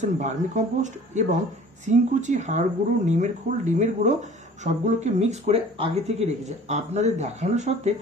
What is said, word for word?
Vermi compost এবং শিংকুচি, হাড় গুঁড়ো, নিমের খোল, ডিমের গুঁড়ো সবগুলোকে মিক্স করে আগে থেকে রেখেছে। আপনাদের দেখানো সত্ত্বে